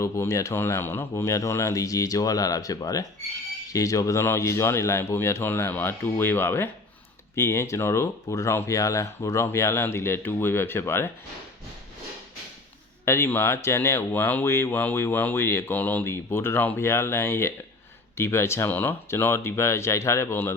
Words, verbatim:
ဘိုးမြတ်ထွန်းလန်းပေါ့နော်ဘိုးမြတ်ထွန်းလန်းဒီရေကျော်လာတာဖြစ်ပါတယ်ရေကျော်ဘယ်တော့ရေကျော်နေလိုက်ဘိုးမြတ်ထွန်းလန်းမှာtwo wayပါပဲပြီးရင်ကျွန်တော်တို့ဘိုးထောင်ဖျားလန်းဘိုးထောင်ဖျားလန်းဒီလည်းtwo wayပဲဖြစ်ပါတယ်အဲ့ဒီမှာကျန်တဲ့ one way one way one way တွေအကုန်လုံးဒီဘိုးထောင်ဖျားလန်းရဲ့ဒီဘက်ချမ်းပေါ့နော်ကျွန်တော်ဒီဘက်ရိုက်ထားတဲ့ပုံစံ